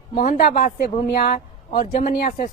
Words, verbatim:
मोहम्मदाबाद से भूमियार और जमनिया से